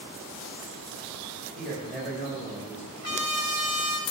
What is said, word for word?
Here, never know the one.